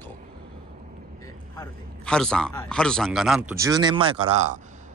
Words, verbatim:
と。はるさん、はい、はるさんがなんとじゅうねんまえから